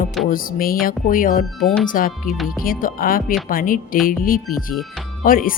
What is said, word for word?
pose में या कोई और बोन्स आपकी वीक हैं तो आप ये पानी डेली पीजिए और इस